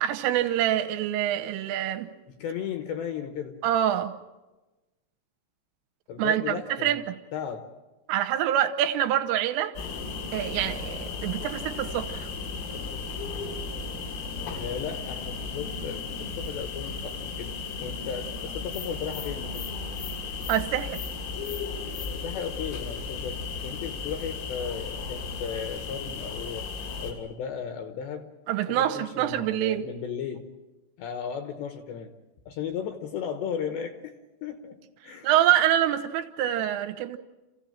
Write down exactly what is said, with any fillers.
عشان ال ال ال الكمين كمين وكده. اه ما انت بتسافر امتى؟ تعب على حسب الوقت. احنا برضو عيله يعني بتسافر ستة الصبح. لا احنا الصبح ده اكون متاخر كده. وانت ستة الصبح وانت رايحه فين؟ اه الساحل. الساحل اوكي. انت بتروحي في شرم او الغردقه او دهب ب اتناشر اتناشر بالليل. من بالليل او قبل اتناشر كمان عشان يدوبك تصل على الظهر هناك. لا والله انا لما سافرت ركبت